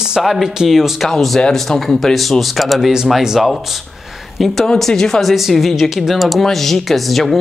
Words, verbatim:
sabe que os carros zero estão com preços cada vez mais altos, então eu decidi fazer esse vídeo aqui dando algumas dicas de alguns